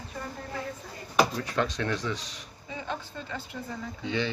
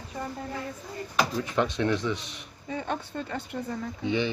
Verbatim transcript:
Which vaccine is this? Uh, Oxford AstraZeneca. Yeah.